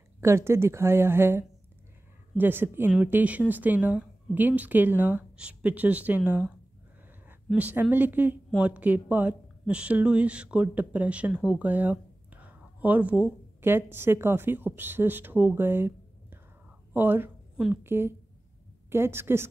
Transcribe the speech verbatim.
करते दिखाया है, जैसे कि इन्विटेशंस देना, गेम्स खेलना, स्पीचेस देना। मिस एमिली की मौत के बाद मिस्टर लुइस को डिप्रेशन हो गया और वो कैथ से काफ़ी ऑब्सेस्ड हो गए और उनके कैट्स के